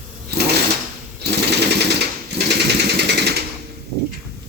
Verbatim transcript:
(no speech)